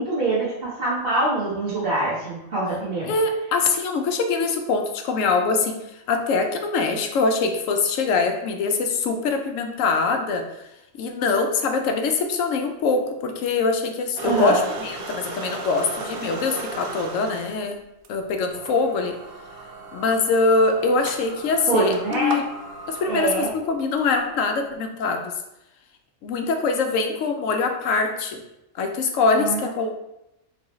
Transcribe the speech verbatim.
Muito medo de passar mal em algum lugar, assim, por causa da pimenta. Assim, eu nunca cheguei nesse ponto de comer algo assim. Até aqui no México eu achei que fosse chegar e a comida ia ser super apimentada. E não, sabe, até me decepcionei um pouco, porque eu achei que eu gosto de pimenta, mas eu também não gosto de, meu Deus, ficar toda, né, ah, pegando fogo ali. Mas ah, eu achei que ia Pois ser. é, E as primeiras coisas que eu é. comi não eram nada apimentadas. Muita coisa vem com molho à parte. Aí tu escolhe se quer Hum.